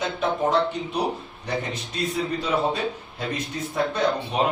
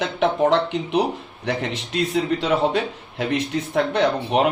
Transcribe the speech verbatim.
প্রত্যেকটা প্রোডাক্ট কিন্তু দেখেন স্টিচের ভিতরে হবে, হেভি স্টিচ থাকবে এবং গরম